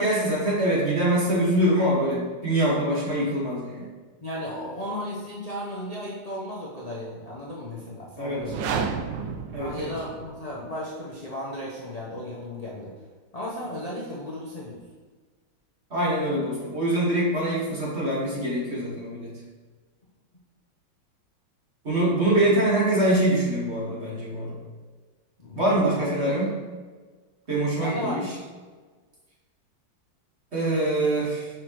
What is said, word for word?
Gelsin zaten, evet gidemezsem üzülürüm ama böyle dünyamda başıma yıkılmaz yani. Yani onu seni çağırmadın diye ayıp da olmaz o kadar yani, anladın mı mesela? Evet. Evet. Ya da başka bir şey, One Direction geldi, o geldi, bu geldi. Ama sen özellikle bu grubu seviyorsun. Aynen öyle dostum. O yüzden direkt bana ilk fırsatta vermesi gerekiyor zaten o bileti. Bunu, bunu belirten herkes aynı şeyi düşünüyor bu arada bence bu arada. Var mı başka senaryo? Benim hoşuma gitmiş. Eee...